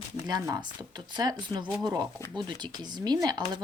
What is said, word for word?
для нас. Тобто це з Нового року. Будуть якісь зміни, але